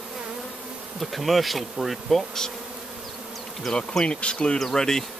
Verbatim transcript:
the commercial brood box. We've got our queen excluder ready